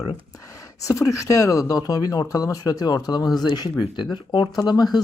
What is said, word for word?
sıfır virgül üç t aralığında otomobilin ortalama sürati ve ortalama hızı eşit büyüktedir. Ortalama hız